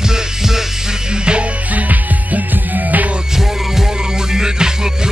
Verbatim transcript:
Sex, sex if you want to. Who do you run? Charter, order, and niggas look